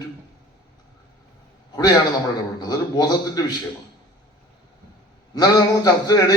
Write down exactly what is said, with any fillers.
അവിടെയാണ് നമ്മൾ ഇടപെടുന്നത്. ഒരു ബോധത്തിന്റെ വിഷയമാണ്. ഇന്നലെ നടന്ന ചർച്ചയുടെ